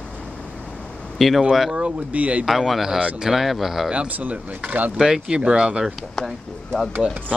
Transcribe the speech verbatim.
You know the what? The world would be a better I want a hug. Can I have a hug? Absolutely. God bless. Thank you, God brother. Bless. Thank you. God bless.